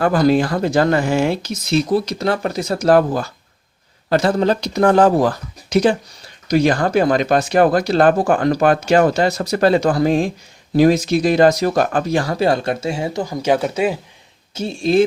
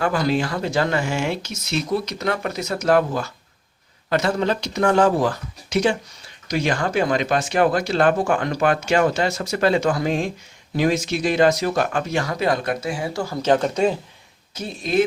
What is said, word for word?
अब हमें यहाँ पे जानना है कि सी को कितना प्रतिशत लाभ हुआ, अर्थात मतलब कितना लाभ हुआ। ठीक है, तो यहाँ पे हमारे पास क्या होगा कि लाभों का अनुपात क्या होता है। सबसे पहले तो हमें निवेश की गई राशियों का, अब यहाँ पे हल करते हैं तो हम क्या करते हैं कि ए